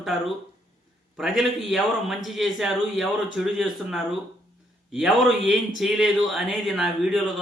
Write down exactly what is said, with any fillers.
ఉంటారు, ప్రజలకు ఎవరు మంచి చేశారు, ఎవరు చెడు చేస్తున్నారు, ఎవరు ఏం చేయలేదు అనేది నా వీడియోలో